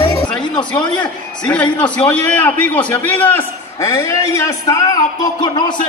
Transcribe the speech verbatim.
Ahí no se oye, sí, ahí no se oye, amigos y amigas. ¡Eh, ya está! ¿A poco no se